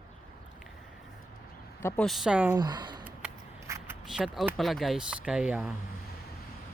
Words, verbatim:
Tapos uh, shout out pala guys kay uh,